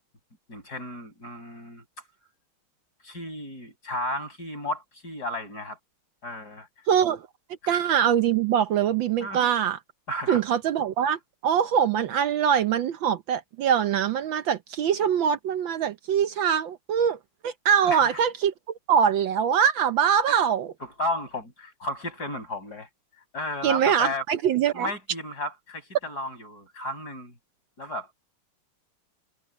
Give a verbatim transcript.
อย่างเช่นอืมขี้ช้างขี้มดขี้อะไรอย่างเงี้ยครับเออเฮ้อไม่กล้าเอาจริงๆบอกเลยว่าบีมไม่กล้าถึงเขาจะบอกว่าโอ้โหมันอร่อยมันหอมแต่เดี๋ยวนะมันมาจากขี้ชะมดมันมาจากขี้ช้างอืมไม่เอาอ่ะแค่คิดก็ก่อนแล้วว่าบ้าเปล่าถูกต้องผมความคิดเป็นเหมือนผมเลยเออกินไหมคะแล้วกาแฟไม่กินใช่ไหมไม่กินครับเคยคิดจะลองอยู่ครั้งหนึ่งแล้วแบบ